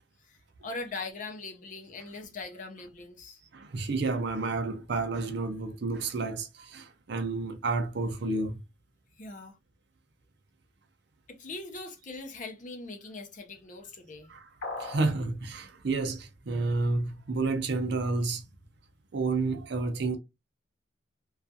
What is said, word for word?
Or a diagram labeling, endless diagram labelings. Yeah, my, my biology notebook looks like an art portfolio. Yeah. At least those skills help me in making aesthetic notes today. Yes, uh, bullet journals, own everything.